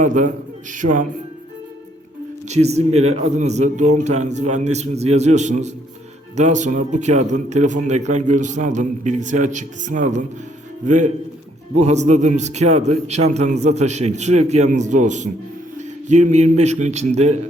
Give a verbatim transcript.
da şu an çizdiğim yere adınızı, doğum tarihinizi ve anne isminizi yazıyorsunuz. Daha sonra bu kağıdın telefonun ekran görüntüsünü alın, bilgisayar çıktısını alın ve bu hazırladığımız kağıdı çantanızda taşıyın. Sürekli yanınızda olsun. yirmi yirmi beş gün içinde